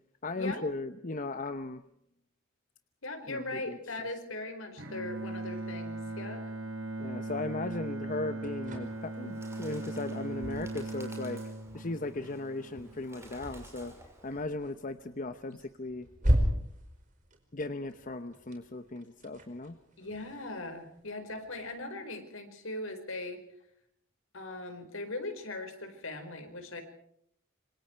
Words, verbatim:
I am Yeah, sure, you know, I'm, yeah, you you're know, it- right. it's That is just, very much their one of their things. Yeah. yeah. So I imagined her being like, pa- you know, because I'm in America, so it's like she's like a generation pretty much down. So I imagine what it's like to be authentically getting it from from the Philippines itself, you know? Yeah. Yeah, definitely. Another neat thing too is they um they really cherish their family, which I